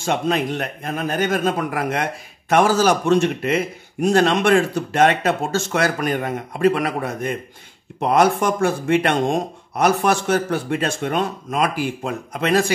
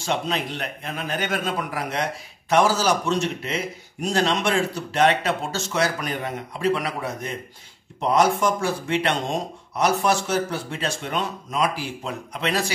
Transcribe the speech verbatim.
அப்படின்னா இல்லை. ஏன்னா நிறைய பேர் என்ன பண்ணுறாங்க, தவறுதலாக புரிஞ்சுக்கிட்டு இந்த நம்பர் எடுத்து டைரெக்டாக போட்டு ஸ்கொயர் பண்ணிடுறாங்க. அப்படி பண்ணக்கூடாது. இப்போ alpha plus பீட்டாவும் alpha square plus beta ஸ்கொயரும் not equal. அப்போ என்ன